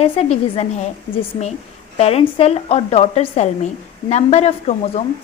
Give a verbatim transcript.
ऐसा डिवीज़न है जिसमें पेरेंट सेल और डॉटर सेल में नंबर ऑफ क्रोमोसोम